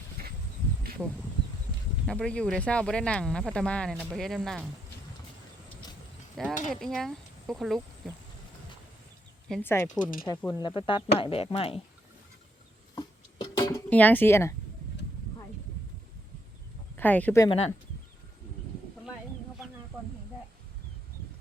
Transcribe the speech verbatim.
โอ้นับไปอยู่ได้เศร้าบ่ได้นั่งนะพัตมาเนี่ยนับไปเฮ็ดนั่งจ้าเฮ็ดอีหยังลุกขลุกอยู่เห็นใส่ฝุ่นใส่ฝุ่นแล้วไปตัดใหม่แบกใหม่อีหยังสีอ่ะนะไข่ไข่คือเป็นแบบนั้นทำไมเขาปัญหาก่อนเห็นได้